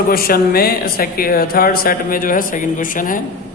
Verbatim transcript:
question में third set में जो है सेकंड क्वेश्चन है,